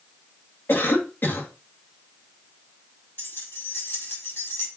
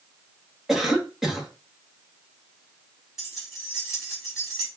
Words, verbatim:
(no speech)